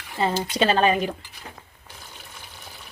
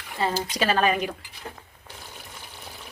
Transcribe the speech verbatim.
சிக்கனில் நல்லா இறங்கிடும்.